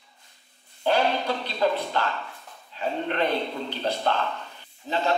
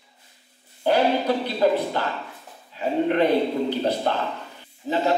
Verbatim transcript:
Om kun ki bom start, Henry kun ki basta.